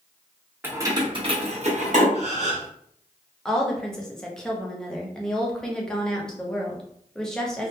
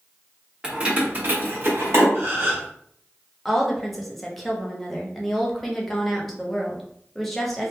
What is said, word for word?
All the princesses had killed one another, and the old queen had gone out into the world. It was just as